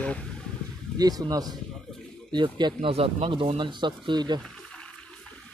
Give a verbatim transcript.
Здесь у нас лет пять назад Макдональдс открыли.